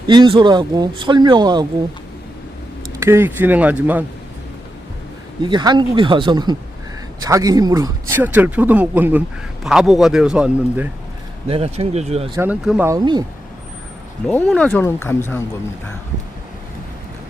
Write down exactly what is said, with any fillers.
인솔하고 설명하고 계획 진행하지만 이게 한국에 와서는 자기 힘으로 지하철 표도 못 끊는 바보가 되어서 왔는데 내가 챙겨줘야지 하는 그 마음이 너무나 저는 감사한 겁니다.